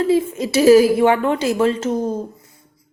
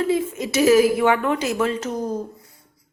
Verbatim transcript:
If it uh, you are not able to